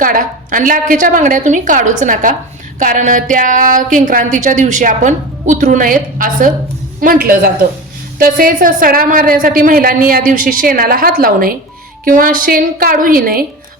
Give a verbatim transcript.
काढा आणि लाखेच्या बांगड्या तुम्ही काढूच नका, कारण त्या किंक्रांतीच्या दिवशी आपण उतरू नयेत असं म्हटलं जातं. तसेच सडा मारण्यासाठी महिलांनी या दिवशी शेणाला हात लावू नये किंवा शेण काढूही नये